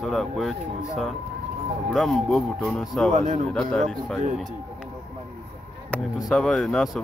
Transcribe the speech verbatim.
Sola kwekyusa obulamu bw'obutono ssaawa era tali fayini. Ne tusaba